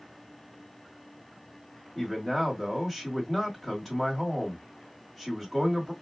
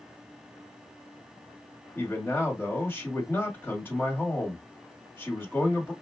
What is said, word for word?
Even now, though, she would not come to my home. She was going abroad.